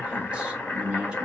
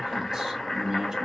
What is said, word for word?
That's